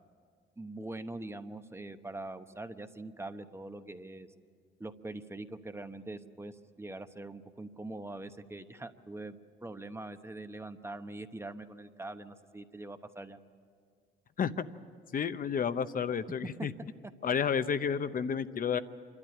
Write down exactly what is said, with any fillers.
bueno, digamos, eh, para usar ya sin cable todo lo que es los periféricos, que realmente después llegar a ser un poco incómodo a veces, que ya tuve problemas a veces de levantarme y estirarme con el cable. No sé si te llegó a pasar ya. Sí, me lleva a pasar, de hecho, que varias veces que de repente me quiero dar